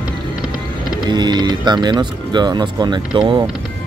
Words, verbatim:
y también nos, nos conectó